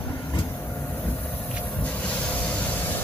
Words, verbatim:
(no speech)